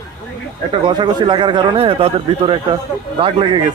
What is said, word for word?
একটা ঘষাঘষি লাগার কারণে তাদের ভিতরে একটা দাগ লেগে গেছে।